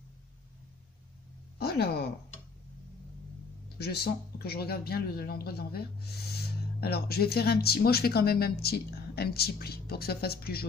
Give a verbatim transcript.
Alors, je sens que je regarde bien l'endroit de l'envers. Alors, je vais faire un petit... Moi, je fais quand même un petit, un petit pli pour que ça fasse plus joli.